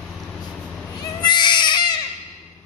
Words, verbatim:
(no speech)